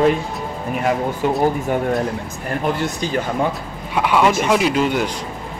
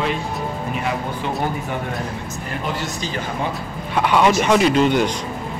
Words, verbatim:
and you have also all these other elements, and obviously your hammock. How, how, how do you do this?